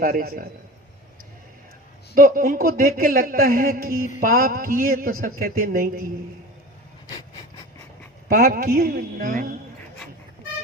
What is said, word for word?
सारे सारे। तो उनको देख के लगता है कि पाप किए, तो सब कहते नहीं किए। पाप किए ना,